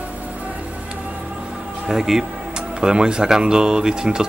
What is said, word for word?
Aquí podemos ir sacando distintos